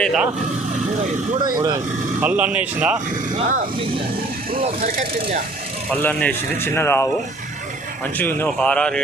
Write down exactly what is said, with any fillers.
పళ్ళు అన్నీ వేసిందా? పళ్ళు అన్నీ వేసింది. చిన్నది ఆవు మంచిగా ఉంది. ఒక ఆరు